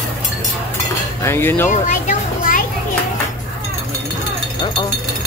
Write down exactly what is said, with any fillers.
And you know no, it. I don't like it. Uh-oh.